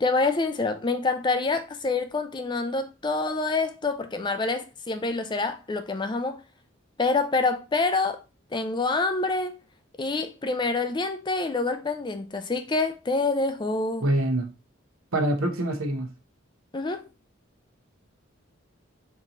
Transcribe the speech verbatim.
Te voy a ser sincero, me encantaría seguir continuando todo esto porque Marvel es siempre y lo será lo que más amo, pero, pero, pero tengo hambre y primero el diente y luego el pendiente, así que te dejo. Bueno, para la próxima seguimos. Ujú.